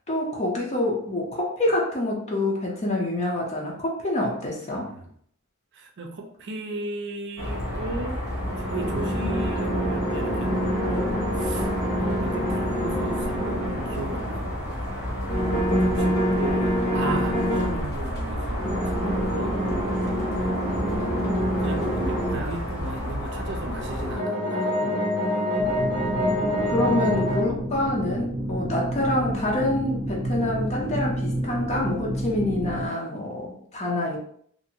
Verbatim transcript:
또 거기서 뭐 커피 같은 것도 베트남 유명하잖아. 커피는 어땠어? 음. 그래서 커피도 거기 조식인데 이렇게 뭐 어, 이렇게 불고서 싼 기억은 안 나고 음식도 아, 한 번 정도 가서 어, 그냥 거기 고양이 뭐 있는 거 찾아서 마시진 않았고 그러면 물가는 어, 나트랑 다른 베트남 딴 데랑 비슷한가? 뭐 호치민이나 뭐 다나이.